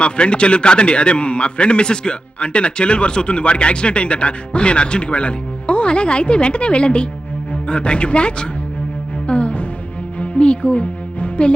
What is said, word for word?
మా ఫ్రెండ్ చెల్లెలు కాదండి, అదే మా ఫ్రెండ్ మిస్సెస్ అంటే నా చెల్లెలు వరుస అవుతుంది. వాడికి యాక్సిడెంట్ అయిందట, నేను అర్జెంట్ కి వెళ్ళాలి. ఓ అలాగా, అయితే వెంటనే వెళ్ళండి. Thank you Raj. మీకు